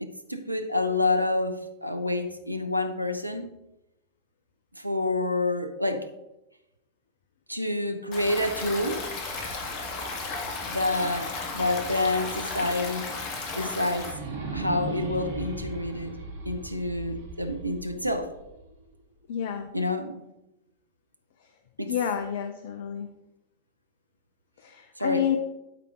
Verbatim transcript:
It's to put a lot of uh, weight in one person for like to create a tool that, that then Adam decides how it will integrate it into the, into itself. Yeah. You know. It's, yeah. Yeah. Totally. Sorry. I mean.